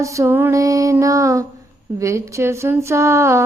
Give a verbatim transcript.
ਸੁਣੇ ਨਾ ਵਿੱਚ ਸੰਸਾਰ।